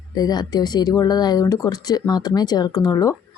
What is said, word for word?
അതായത് അത്യാവശ്യം എരിവുള്ളതായതുകൊണ്ട് കുറച്ച് മാത്രമേ ചേർക്കുന്നുള്ളൂ.